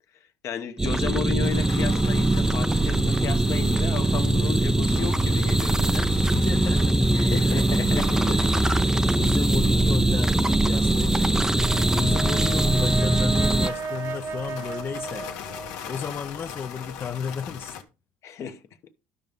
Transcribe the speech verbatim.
Yani Jose Mourinho'yla kıyaslayınca, Fatih Terim'le kıyaslayınca Okan Buruk'un egosu yok gibi geliyor size. Jose Mourinho'yla kıyaslayınca, Mourinho'nun başarılarına ulaştığında şu an böyleyse o zaman nasıl olur bir tahmin eder misin?